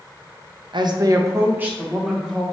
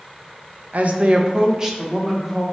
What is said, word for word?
As they approached, the woman called